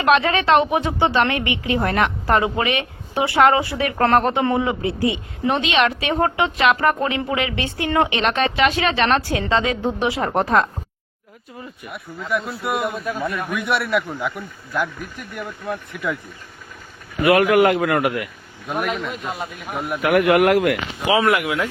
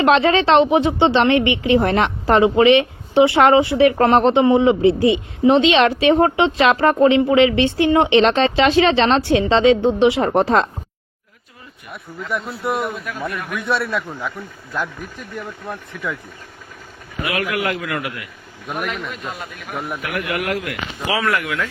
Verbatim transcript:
বাজারে তা উপযুক্ত দামে বিক্রি হয় না, তার উপরে তো সার ওষুধের ক্রমাগত মূল্য বৃদ্ধি। নদিয়ার তেহট্ট, চাপড়া, করিমপুরের বিস্তীর্ণ এলাকায় চাষিরা জানাচ্ছেন তাদের দুর্দশার কথা। সুবিধা এখন তো মানে বুঝতে পারি না, এখন এখন যা দিচ্ছে দিয়ে আবার তোমার ছিটাইছে। জল জল লাগবে না ওটাতে? জল লাগবে না, জল লাগবে কম লাগবে না।